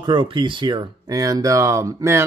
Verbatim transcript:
Velcro piece here. And, um, man,